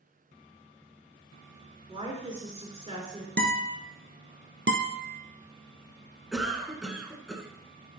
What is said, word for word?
Life is a successive